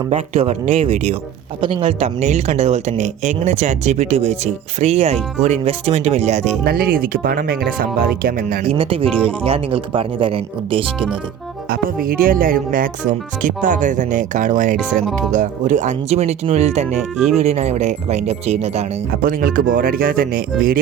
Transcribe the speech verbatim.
Back to our new video. അപ്പോൾ നിങ്ങൾ thumbnail കണ്ടതുപോലെ തന്നെ എങ്ങനെ ചാറ്റ് ജി പി ടി ഉപയോഗിച്ച് ഫ്രീ ആയി ഒരു ഇൻവെസ്റ്റ്മെന്റും ഇല്ലാതെ നല്ല രീതിക്ക് പണം എങ്ങനെ സമ്പാദിക്കാം എന്നാണ് ഇന്നത്തെ വീഡിയോയിൽ ഞാൻ നിങ്ങൾക്ക് പറഞ്ഞു തരാൻ ഉദ്ദേശിക്കുന്നത്. അപ്പോൾ വീഡിയോ എല്ലാവരും മാക്സിമം സ്കിപ്പ് ആകാതെ തന്നെ കാണുവാനായിട്ട് ശ്രമിക്കുക. ഒരു അഞ്ച് മിനിറ്റിനുള്ളിൽ തന്നെ ഈ വീഡിയോ ഞാൻ ഇവിടെ വൈൻഡ് അപ്പ് ചെയ്യുന്നതാണ്. അപ്പോൾ നിങ്ങൾക്ക് ബോറടിക്കാതെ തന്നെ വീഡിയോ